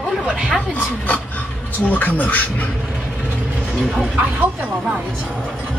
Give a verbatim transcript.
I wonder what happened to them. It's all a commotion. Oh, I hope they're all right.